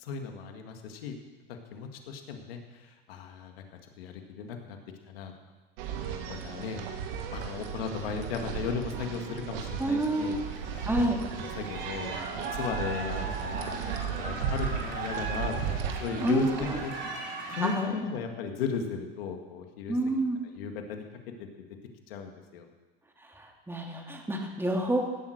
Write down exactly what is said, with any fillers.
そういうのもありますし、なんか気持ちとしてもね、ああ、なんかちょっとやる気出なくなってきたなと。またね、まあ、この後場合によってはまた夜も作業するかもしれうーないし、ん。はい。作業ね、いつまでやるかなとか、時間かかるかな、嫌だなとか、そういう憂鬱的うん。に、そういっはい。たものもやっぱりずるずると、こう昼うー過ぎからん。夕方にかけてって出てきちゃうんですよ。なるほま、両方